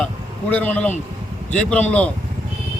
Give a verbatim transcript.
కూడేరు మండలం జయపురంలో